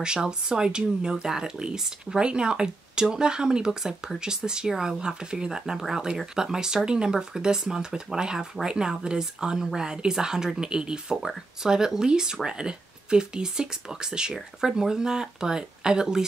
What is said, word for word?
shelves, so I do know that at least. Right now, I don't know how many books I've purchased this year. I will have to figure that number out later, but my starting number for this month with what I have right now that is unread is one hundred eighty-four. So I've at least read fifty-six books this year. I've read more than that, but I've at least